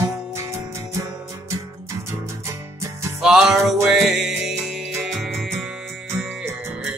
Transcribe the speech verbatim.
far away.